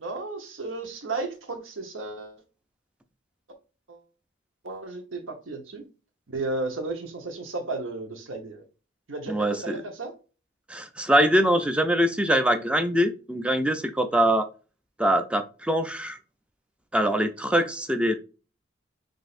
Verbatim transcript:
Non, ce slide, je crois que c'est ça. Moi, j'étais parti là-dessus. Mais euh, ça doit être une sensation sympa de, de slider. Tu vas déjà ouais, faire ça? Slider, non, j'ai jamais réussi. J'arrive à grinder. Donc, grinder, c'est quand ta, ta, ta planche. Alors, les trucks, c'est les.